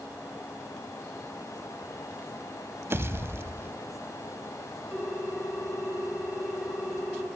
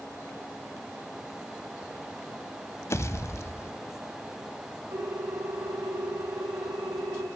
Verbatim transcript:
(no speech)